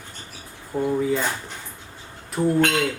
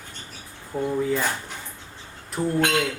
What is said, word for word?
โคเวียทูเวย์